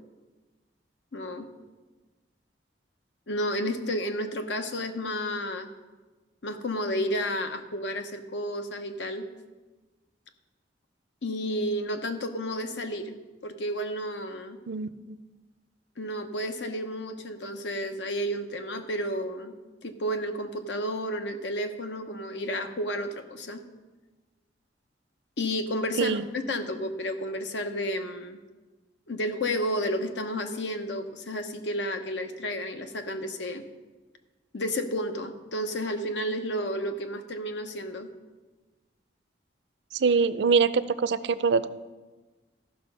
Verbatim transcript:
No, no, en este, en nuestro caso es más, más como de ir a, a jugar a hacer cosas y tal. Y no tanto como de salir, porque igual no, Mm. no puede salir mucho, entonces ahí hay un tema, pero tipo en el computador o en el teléfono, como ir a jugar otra cosa. Y conversar, no es Sí, tanto, po, pero conversar de, mm, del juego, de lo que estamos haciendo, cosas así que la, que la distraigan y la sacan de ese, de ese punto. Entonces al final es lo, lo que más termino haciendo. sí, mira que otra cosa que de pronto